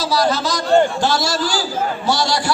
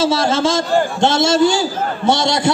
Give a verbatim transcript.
marhamat va marakam